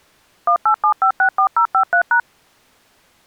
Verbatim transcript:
(no speech)